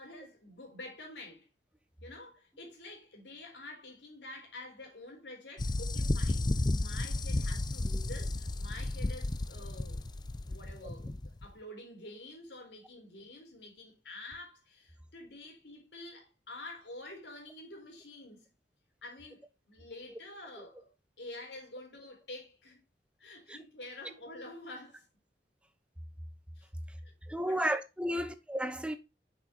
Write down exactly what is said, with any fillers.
is go- betterment. You know, it's like they are taking that as their own project. Okay, fine, my kid has to do this. My kid is uh, whatever, uploading games or making games, making apps. Today people are all turning into machines. I mean, later AI is going to take care of all of us. No, absolutely, absolutely.